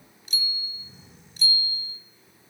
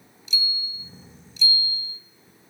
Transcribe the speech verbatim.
(no speech)